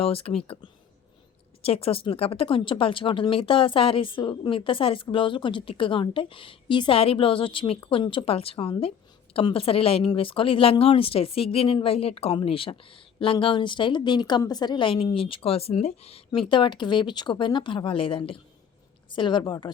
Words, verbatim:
బ్లౌజ్కి మీకు చెక్స్ వస్తుంది, కాకపోతే కొంచెం పలుచగా ఉంటుంది. మిగతా శారీస్ మిగతా శారీస్కి బ్లౌజులు కొంచెం థిక్గా ఉంటాయి. ఈ శారీ బ్లౌజ్ వచ్చి మీకు కొంచెం పలుచగా ఉంది. కంపల్సరీ లైనింగ్ వేసుకోవాలి. ఇది లంగావని style, sea green and violet combination లంగావని style. దీనికి కంపల్సరీ లైనింగ్ ఎంచుకోవాల్సిందే. మిగతా వాటికి వేపించుకోకపోయినా పర్వాలేదండి. Silver border